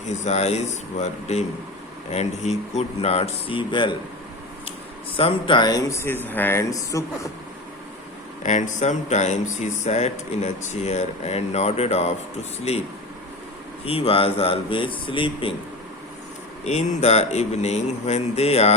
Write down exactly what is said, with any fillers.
His eyes were dim and he could not see well. Sometimes his hands shook and sometimes he sat in a chair and nodded off to sleep. He was always sleeping. In the evening, when they asked